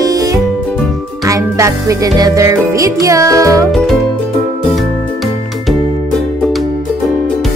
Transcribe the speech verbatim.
I'm back with another video.